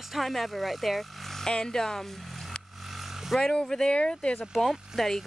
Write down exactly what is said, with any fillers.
Best time ever right there. And um, right over there, there's a bump that he